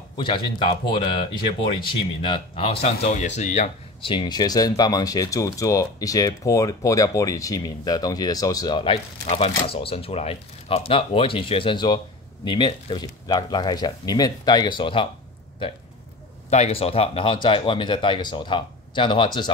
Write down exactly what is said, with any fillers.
不小心打破了一些玻璃器皿呢。然后上周也是一样，请学生帮忙协助做一些破破掉玻璃器皿的东西的收拾哦。来，麻烦把手伸出来。好，那我会请学生说，里面对不起，拉拉开一下，里面戴一个手套，对，戴一个手套，然后在外面再戴一个手套，这样的话至少。